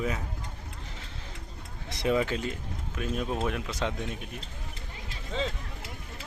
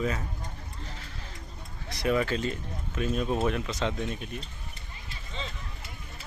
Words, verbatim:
हुए हैं सेवा के लिए, प्रेमियों को भोजन प्रसाद देने के लिए।